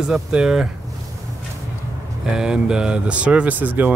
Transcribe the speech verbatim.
is up there, and uh, the service is going